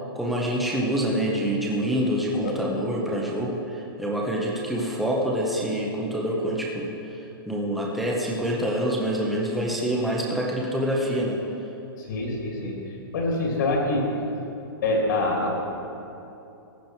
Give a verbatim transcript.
Como a gente usa, né, de, de Windows, de computador para jogo, eu acredito que o foco desse computador quântico no, até cinquenta anos, mais ou menos, vai ser mais para criptografia, né? Sim, sim, sim. Mas assim, será que é, a,